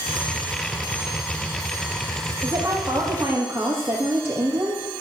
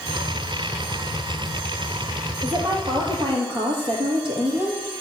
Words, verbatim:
Is it my fault if I am called suddenly to England?